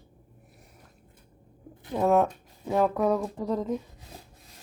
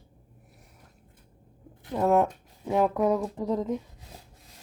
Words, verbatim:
Ama andiamo ancora dopo tardi.